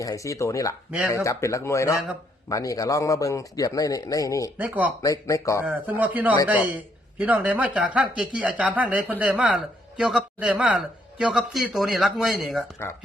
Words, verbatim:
ให้สี่ตัวนี่แหละให้จับเป็นหลักหน่วยเนาะมานี่ก็ลองมาเบิ่งเทียบในในนี่ในกรอบในในกรอบสมมติพี่น้องได้พี่น้องได้มาจากทางเกจิอาจารย์ทางใดคนได้มาเกี่ยวกับได้มาเกี่ยวกับสี่ตัวนี่หลักหน่วยนี่ก็